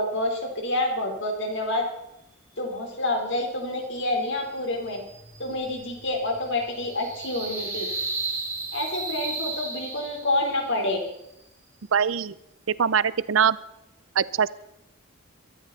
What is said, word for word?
बहुत बहुत शुक्रिया, बहुत बहुत धन्यवाद। जो हौसला अफजाई तुमने किया है ना पूरे में, तो मेरी जीके ऑटोमेटिकली अच्छी होनी थी। ऐसे फ्रेंड्स हो तो बिल्कुल कौन ना पढ़े। भाई देखो हमारा कितना अच्छा